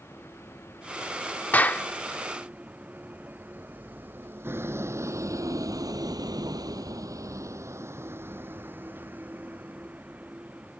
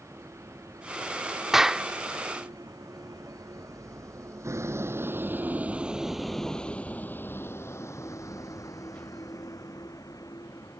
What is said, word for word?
(no speech)